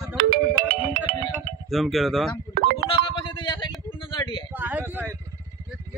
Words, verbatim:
जम केलं तर पूर्ण कापास येते या साईडला पूर्ण गाडी आहे.